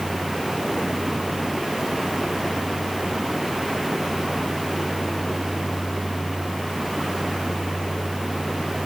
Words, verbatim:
(no speech)